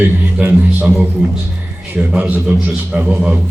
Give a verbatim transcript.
Ten samochód się bardzo dobrze sprawował.